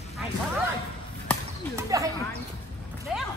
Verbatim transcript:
Đéo.